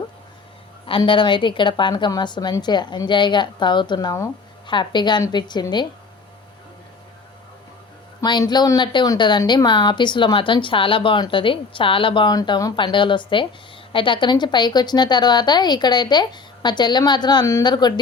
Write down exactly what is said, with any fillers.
అందరం అయితే ఇక్కడ పానకం మస్తు మంచిగా ఎంజాయ్గా తాగుతున్నాము. హ్యాపీగా అనిపించింది. మా ఇంట్లో ఉన్నట్టే ఉంటుందండి. మా ఆఫీస్లో మాత్రం చాలా బాగుంటుంది. చాలా బాగుంటాము పండుగలు వస్తే. అయితే అక్కడి నుంచి పైకి వచ్చిన తర్వాత ఇక్కడైతే మా చెల్లె మాత్రం అందరు కొద్ది